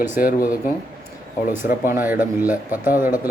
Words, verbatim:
சேருவதற்கும் அவ்வளோ சிறப்பான இடம் இல்லை. பத்தாவது இடத்துல